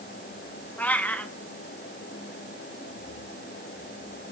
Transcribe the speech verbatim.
(no speech)